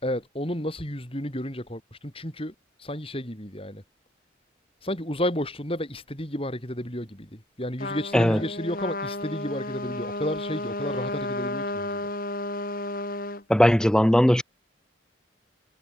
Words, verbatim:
Evet, onun nasıl yüzdüğünü görünce korkmuştum. Çünkü sanki şey gibiydi yani. Sanki uzay boşluğunda ve istediği gibi hareket edebiliyor gibiydi. Yani yüzgeçleri Evet. yüzgeçleri yok ama istediği gibi hareket edebiliyor. O kadar şeydi, o kadar rahat hareket edebiliyor ki yüzünde. Ya ben yılandan da çok